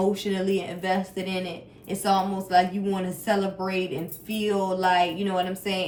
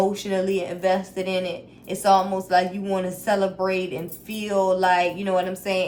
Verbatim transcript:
emotionally invested in it. It's almost like you want to celebrate and feel like, you know what I'm saying,